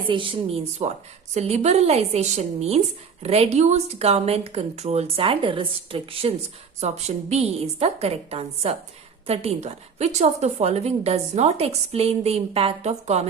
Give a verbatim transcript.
Liberalization means what? So liberalization means reduced government controls and restrictions. So option B is the correct answer. thirteenth one. Which of the following does not explain the impact of government